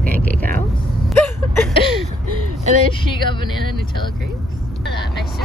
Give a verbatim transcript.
pancake house. And then she got banana Nutella crepes. Uh, my sister